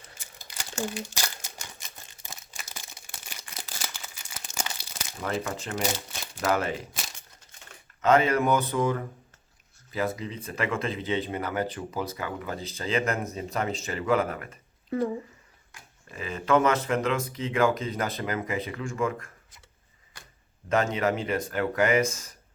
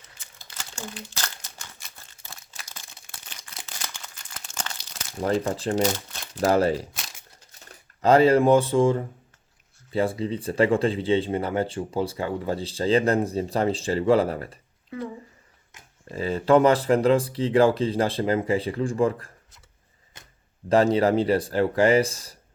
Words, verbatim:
No i patrzymy dalej. Ariel Mosur, Piast Gliwice. Tego też widzieliśmy na meczu Polska U dwadzieścia jeden. Z Niemcami strzelił gola nawet. No. Tomasz Swędrowski grał kiedyś w naszym M K S-ie Kluczbork. Dani Ramirez, L K S.